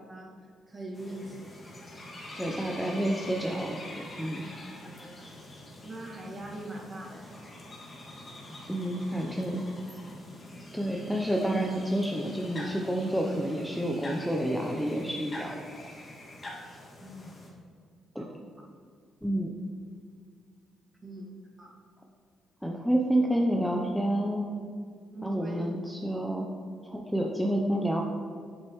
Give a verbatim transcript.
吗？可以运行。对，大概会睡着。嗯。那还压力蛮大的。嗯，反正，对，但是当然你做什么，就是你去工作，可能也是有工作的压力，也是一样。嗯。嗯，好。很开心跟你聊天，那我们就下次有机会再聊。